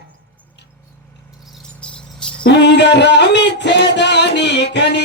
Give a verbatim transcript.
ఉంగరామిచ్చేదాని కని